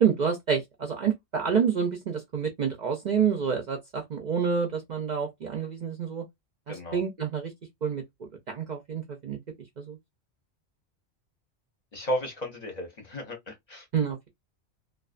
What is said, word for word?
Stimmt, du hast recht. Also, einfach bei allem so 'n bisschen das Commitment rausnehmen, so Ersatzsachen, ohne dass man da auf die angewiesen ist und so. Das Genau. klingt nach 'ner richtig coolen Methode. Danke auf jeden Fall für den Tipp, ich versuche es. Ich hoffe, ich konnte dir helfen. Hm, auf je